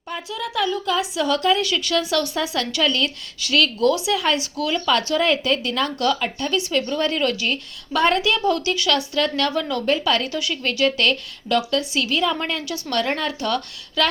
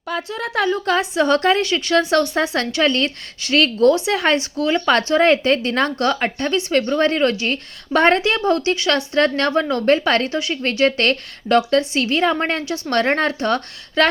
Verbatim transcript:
पाचोरा तालुका सहकारी शिक्षण संस्था संचालित श्री गोसे हायस्कूल पाचोरा येथे दिनांक अठ्ठावीस फेब्रुवारी रोजी भारतीय भौतिकशास्त्रज्ञ व नोबेल पारितोषिक विजेते डॉक्टर सी व्ही रामन यांच्या स्मरणार्थ